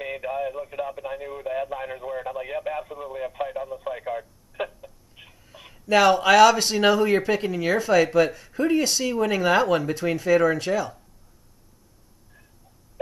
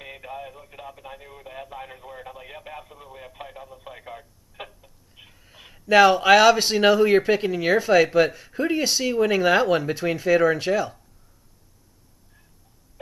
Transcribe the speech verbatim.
I looked it up and I knew who the headliners were, and I'm like, yep, absolutely, I'm fighting on this fight card. Now, I obviously know who you're picking in your fight, but who do you see winning that one between Fedor and Chael?